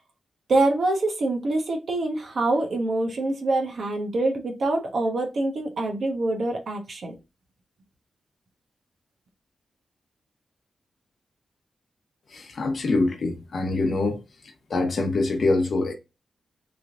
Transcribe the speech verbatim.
There was a simplicity in how emotions were handled without overthinking every word or action. Absolutely. And you know, that simplicity also